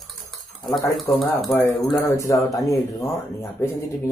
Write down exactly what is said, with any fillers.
நல்லா கலக்கிக்கோங்க. அப்போ உள்ளார வச்சு தண்ணி ஆகிட்டு இருக்கோம். நீங்கள் அப்பயே செஞ்சுட்டு இருப்பீங்க.